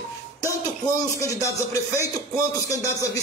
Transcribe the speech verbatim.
tanto com os candidatos a prefeito quanto os candidatos a vice